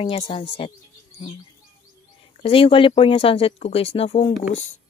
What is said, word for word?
California sunset. Ayan. Kasi yung California sunset ko guys, na fungus.